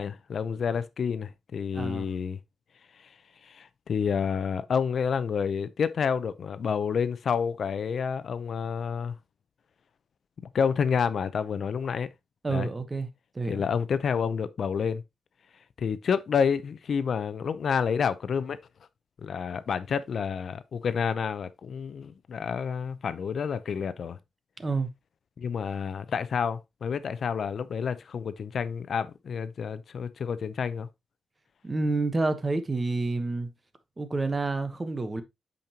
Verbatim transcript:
là ông Zelensky này À, thì thì à, ông ấy là người tiếp theo được à, bầu lên sau cái à, ông à, cái ông thân Nga mà ta vừa nói lúc nãy ấy. ờ Đấy, ok, tôi thì hiểu. là ông tiếp theo ông được bầu lên. Thì trước đây khi mà lúc Nga lấy đảo Crimea ấy là bản chất là Ukraine là cũng đã phản đối rất là kịch liệt rồi. Ờ, Nhưng mà tại sao mày biết tại sao là lúc đấy là không có chiến tranh à, ờ, chưa, chưa có chiến tranh không? ừm, theo tôi thấy thì ừm, Ukraine không đủ